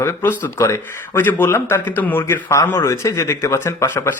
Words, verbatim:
ভাবে প্রস্তুত করে। ওই যে বললাম তার কিন্তু মুরগির ফার্মও রয়েছে, যে দেখতে পাচ্ছেন পাশাপাশি